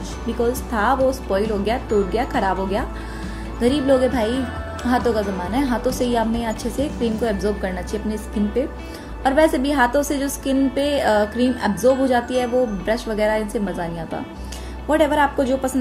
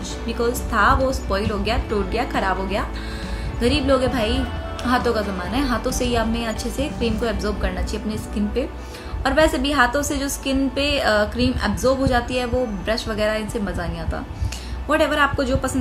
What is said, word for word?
Because था वो spoil हो गया, टूट गया, खराब हो गया। गरीब लोग है भाई, हाथों का जमाना है, हाथों से ही हमें अच्छे से क्रीम को एब्जॉर्ब करना चाहिए अपनी स्किन पे। और वैसे भी हाथों से जो स्किन पे क्रीम एब्जॉर्ब हो जाती है वो ब्रश वगैरह इनसे मजा नहीं आता। वट एवर आपको जो पसंद